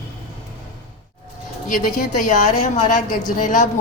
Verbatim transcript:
ये देखें तैयार है हमारा गजरेला।